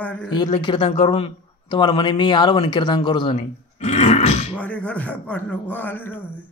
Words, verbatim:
सांगितलं कीर्तन करून तुम्हाला म्हणे मी आलो म्हणे कीर्तन करू म्हणे.